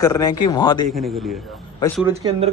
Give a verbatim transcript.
कर रहे हैं कि वहां देखने के लिए। भाई सूरज के अंदर